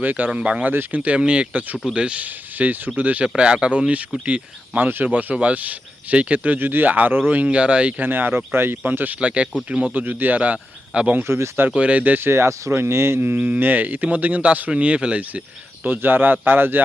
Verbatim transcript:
কারণ বাংলাদেশ কিন্তু এমনি একটা ছোট দেশ, সেই ছোট দেশে প্রায় আঠারো উনিশ কোটি মানুষের বসবাস। সেই ক্ষেত্রে যদি আরও রোহিঙ্গারা এইখানে আরও প্রায় পঞ্চাশ লাখ এক কোটির মতো যদি এরা বংশ বিস্তার করে এই দেশে আশ্রয় নিয়ে নেয়, ইতিমধ্যে কিন্তু আশ্রয় নিয়ে ফেলাইছে। তো যারা তারা যে